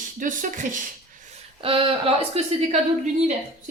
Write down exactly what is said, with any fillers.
de secrets. Euh, alors, est-ce que c'est des cadeaux de l'univers?